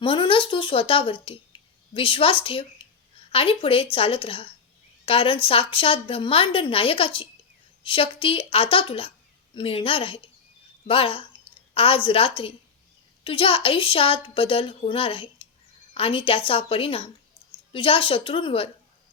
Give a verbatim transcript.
म्हणूनच तू स्वतःवरती विश्वास ठेव आणि पुढे चालत राहा, कारण साक्षात ब्रह्मांड नायकाची शक्ती आता तुला मिळणार आहे. बाळा, आज रात्री तुझ्या आयुष्यात बदल होणार आहे आणि त्याचा परिणाम तुझ्या शत्रूंवर